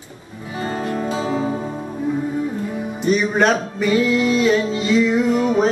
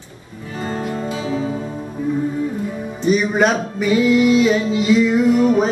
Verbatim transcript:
You left me and you went.